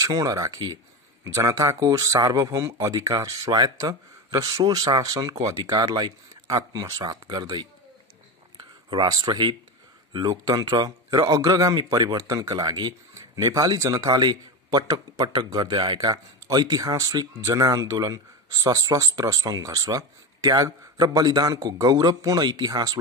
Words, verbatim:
क्षुण्ण राखी जनताको सार्वभौम अधिकार स्वायत्त र स्वशासनको अधिकारलाई आत्मसात गर्दै राष्ट्रहित लोकतन्त्र र अग्रगामी परिवर्तनका लागि नेपाली जनताले पटक पटक गर्दै आएका ऐतिहासिक जनआन्दोलन सशस्त्र संघर्ष त्याग र बलिदानको गौरवपूर्ण इतिहास